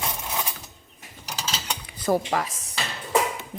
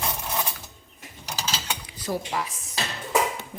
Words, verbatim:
sopas.